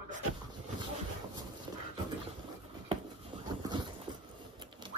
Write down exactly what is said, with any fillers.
(no speech)